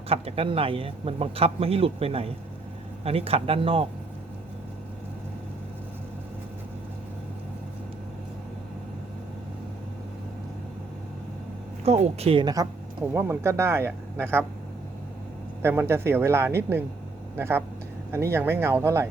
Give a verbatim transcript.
ขัดจากด้านในมันบังคับไม่ให้หลุดไปไหนอันนี้ขัดด้านนอกก็โอเคนะครับผมว่ามันก็ได้อะนะครับแต่มันจะเสียเวลานิดนึงนะครับอันนี้ยังไม่เงาเท่าไหร่